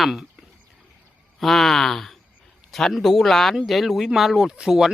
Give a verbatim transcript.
อ่าฉันดูหลานยายหลุยมาหลุดสวน